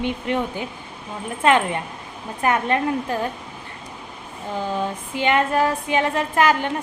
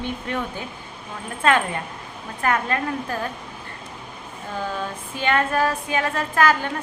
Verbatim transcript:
मी free होते, म्हटलं चारूया. मग चारल्यानंतर सिया जर सियाला जर चारलं नसतं